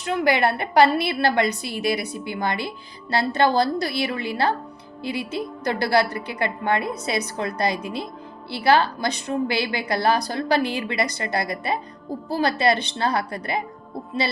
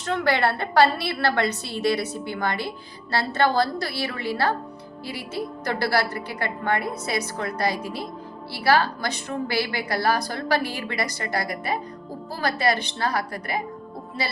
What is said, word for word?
Mushroom ಬೇಡ ಅಂದರೆ ಪನ್ನೀರ್ನ ಬಳಸಿ ಇದೇ ರೆಸಿಪಿ ಮಾಡಿ. ನಂತರ ಒಂದು ಈರುಳ್ಳಿನ ಈ ರೀತಿ ದೊಡ್ಡ ಗಾತ್ರಕ್ಕೆ ಕಟ್ ಮಾಡಿ ಸೇರಿಸ್ಕೊಳ್ತಾ ಇದ್ದೀನಿ. ಈಗ ಮಶ್ರೂಮ್ ಬೇಯಬೇಕಲ್ಲ, ಸ್ವಲ್ಪ ನೀರು ಬಿಡೋಕ್ಕೆ ಸ್ಟಾರ್ಟ್ ಆಗುತ್ತೆ. ಉಪ್ಪು ಮತ್ತು ಅರಿಶಿನ ಹಾಕಿದ್ರೆ ಉಪ್ಪನ್ನೆಲ್ಲ